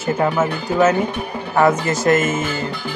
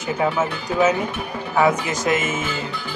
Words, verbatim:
সেটা আমরা দিতে পারিনি। আজকে সেই